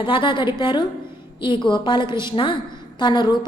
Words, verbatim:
సరదాగా గడిపారు. ఈ గోపాలకృష్ణ తన రూప